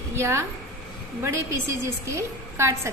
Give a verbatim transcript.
या बड़े पीसेज इसके काट सकते हैं।